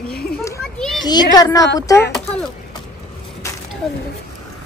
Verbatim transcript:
की करना पुत्र